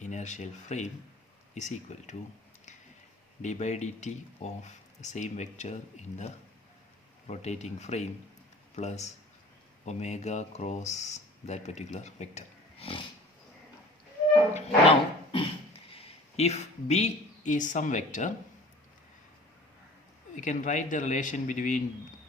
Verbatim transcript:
inertial frame is equal to d by dt of the same vector in the rotating frame plus omega cross that particular vector. Now if B is some vector, we can write the relation between